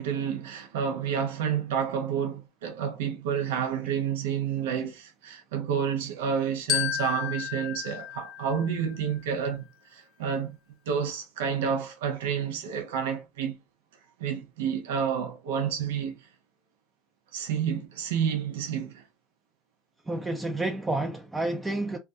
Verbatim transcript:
Till, uh, we often talk about uh, people have dreams in life, uh, goals, uh, visions, ambitions. Uh, how, how do you think uh, uh, those kind of uh, dreams uh, connect with with the uh, ones we see see in the sleep? Okay, it's a great point. I think